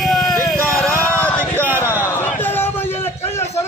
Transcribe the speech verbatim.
ಧಿಕ್ಕಾರ ಧಿಕ್ಕಾರ.